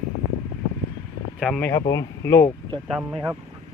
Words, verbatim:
จำไหมครับผมโลกจะจำไหมครับ